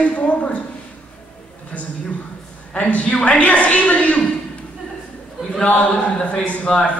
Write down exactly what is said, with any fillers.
forward. Because of you. And you. And yes, even you. We can all look in the face of our